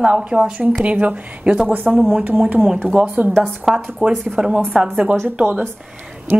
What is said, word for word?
que eu acho incrível e eu tô gostando muito, muito, muito. Gosto das quatro cores que foram lançadas, eu gosto de todas.